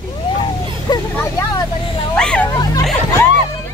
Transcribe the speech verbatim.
Ayaw, tadi lawan.